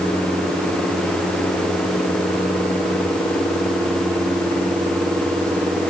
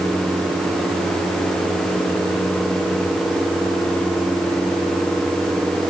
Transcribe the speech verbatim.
(no speech)